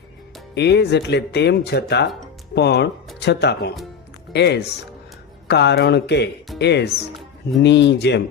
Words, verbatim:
As એટલે તેમ છતાં, પણ, છતાં પણ. એઝ કારણ કે, એઝ ની જેમ.